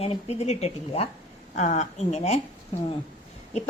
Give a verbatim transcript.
ഞാനിപ്പോൾ ഇതിലിട്ടിട്ടില്ല. ഇങ്ങനെ ഇപ്പം